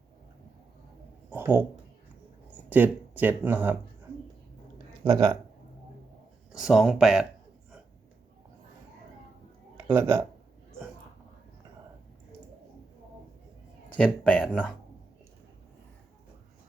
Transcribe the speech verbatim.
หกเจ็ดเจ็ดนะครับแล้วก็สองแปดแล้วก็เจ็ดแปดเนาะ